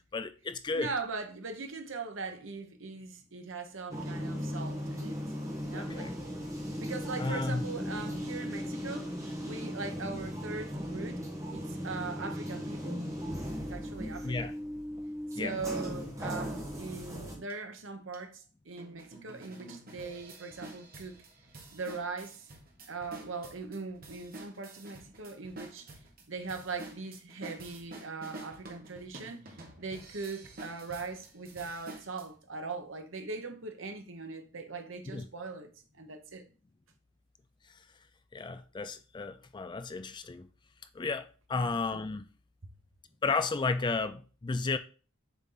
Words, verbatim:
But it's good. No, but but you can tell that if is it has some kind of salt to it. Yeah, like, because like for Um, example, um, here in Mexico, we like our third root. It's uh, African people. It's actually yeah, African. yeah. So um, in, there are some parts in Mexico in which they, for example, cook the rice. Uh, well, in, in, in some parts of Mexico in which they have like this heavy uh, African tradition, they cook uh, rice without salt at all. Like they, they don't put anything on it. They like they just boil it and that's it. Yeah, that's uh, wow, that's interesting. Yeah, um, but also like uh, Brazil.